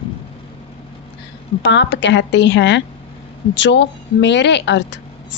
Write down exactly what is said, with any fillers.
बाप कहते हैं, जो मेरे अर्थ